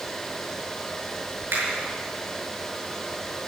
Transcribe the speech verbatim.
(no speech)